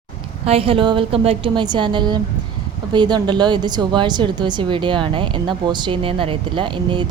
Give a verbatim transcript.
Hi hello welcome back to my channel. അപ്പോൾ ഇതുണ്ടല്ലോ, ഇത് ചൊവ്വാഴ്ച എടുത്തു വെച്ച വീഡിയോ ആണ്. എന്നാൽ പോസ്റ്റ് ചെയ്യുന്നതെന്ന് അറിയത്തില്ല. ഇന്ന്